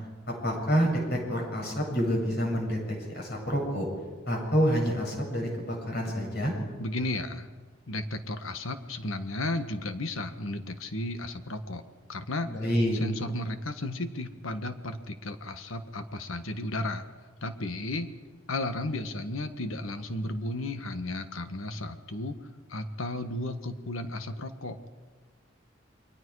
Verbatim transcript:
Apakah detektor asap juga bisa mendeteksi asap rokok atau hanya asap dari kebakaran saja? Begini ya, detektor asap sebenarnya juga bisa mendeteksi asap rokok karena Baik, sensor mereka sensitif pada partikel asap apa saja di udara. Tapi alarm biasanya tidak langsung berbunyi hanya karena satu atau dua kepulan asap rokok.